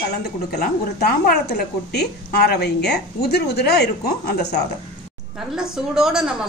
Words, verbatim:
கலந்து கொடுக்கலாம். ஒரு தாம்பாளத்தில் கொட்டி ஆற வைங்க. உதிர் உதிராக இருக்கும் அந்த சாதம். நல்ல சூடோடு நம்ம